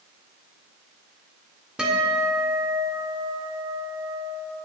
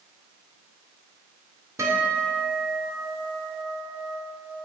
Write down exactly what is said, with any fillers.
(no speech)